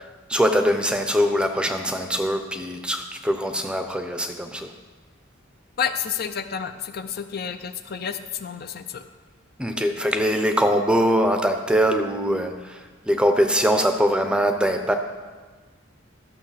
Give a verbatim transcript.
soit ta demi-ceinture ou la prochaine ceinture, puis tu, tu peux continuer à progresser comme ça. Ouais, c'est ça exactement. C'est comme ça que, que tu progresses et que tu montes de ceinture. OK. Fait que les, les combats en tant que tels ou euh, les compétitions, ça n'a pas vraiment d'impact